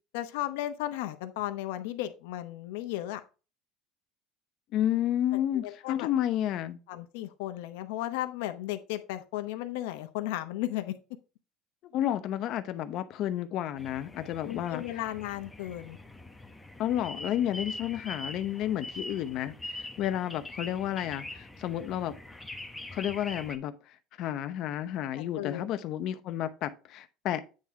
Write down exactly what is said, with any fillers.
จะชอบเล่นซ่อนหากันตอนในวันที่เด็กมันไม่เยอะอะ อืเหมือนม มีกันแคอ้่าว ทแบบ ำไมอะ? สามสี่ คน อะไรเงี้ย เพราะว่าถ้าแบบเด็ก เจ็ดแปด คนเงี้ยมันเหนื่อย คนหามัน เหนื่อย อ้าว เหรอ? แต่มันก็อาจจะแบบว่าเพลินกว่านะ อาจจะแบบว่า มันกินเวลานานเกิน อ้าว เหรอ? แล้วอย่างเงี้ยเล่นซ่อนหา เล่น เล่นเหมือนที่อื่นไหม? เวลาแบบ เขาเรียกว่าอะไรอะ สมมุติเราแบบ เขาเรียกว่าอะไรอะ เหมือนแบบหา หา หาแตอ่อยู่ เจแต่ถ้าอ เผื่อสมมุติมีคนมาแบบแปะ